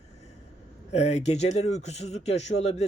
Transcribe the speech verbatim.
Ee, geceleri uykusuzluk yaşıyor olabilir.